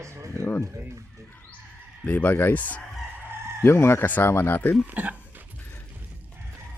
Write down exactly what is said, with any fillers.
Yun. Diba guys? Yung mga kasama natin.